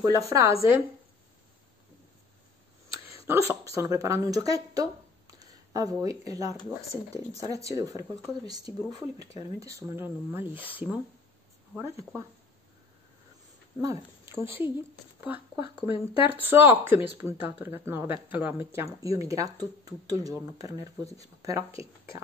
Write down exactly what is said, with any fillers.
quella frase? Non lo so, stanno preparando un giochetto? A voi l'ardua sentenza. Ragazzi, io devo fare qualcosa per questi brufoli perché veramente sto mangiando malissimo. Guardate qua. Vabbè, consigli? Qua, qua, come un terzo occhio mi è spuntato, ragazzi. No, vabbè, allora mettiamo, io mi gratto tutto il giorno per nervosismo, però che cazzo.